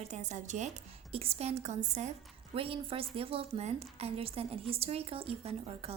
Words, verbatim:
understand subject, expand concept, reinforce development, understand an historical event or culture.